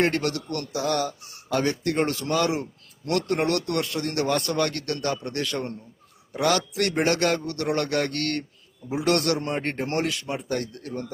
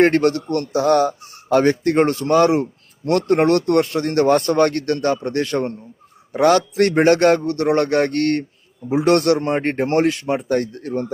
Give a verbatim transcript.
ಅಡಿ ಬದುಕುವಂತಹ ಆ ವ್ಯಕ್ತಿಗಳು ಸುಮಾರು ಮೂವತ್ತು ನಲವತ್ತು ವರ್ಷದಿಂದ ವಾಸವಾಗಿದ್ದಂತಹ ಪ್ರದೇಶವನ್ನು ರಾತ್ರಿ ಬೆಳಗಾಗುವುದರೊಳಗಾಗಿ ಬುಲ್ಡೋಸರ್ ಮಾಡಿ ಡೆಮಾಲಿಷ್ ಮಾಡ್ತಾ ಇರುವಂತಹ